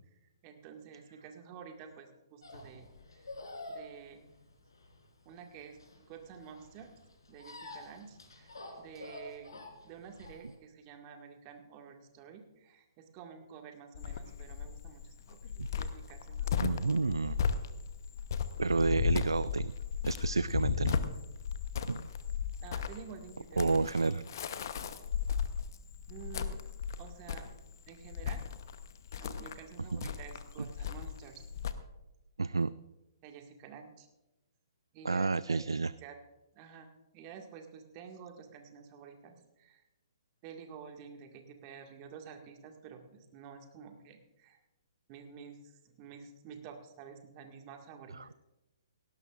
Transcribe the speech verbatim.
Entonces, mi canción favorita, pues justo de, de una que es Gods and Monsters, de Jessica Lange, de, de una serie que se llama American Horror Story. Es como un cover más o menos, pero me gusta mucho ese cover. Es mi canción favorita. Mm, pero de Ellie Goulding, específicamente, ¿no? Ah, Ellie Goulding sí. O en general. Mm, o sea, en general, mi canción favorita es Gods and Monsters, uh-huh, de Jessica Lange. Y ya ah, después, ya, ya, ya. ya ajá, y ya después, pues tengo otras canciones favoritas de Ellie Goulding, de Katy Perry y otros artistas, pero pues no es como que mis, mis, mis, mi top, ¿sabes? Las mis más favoritas.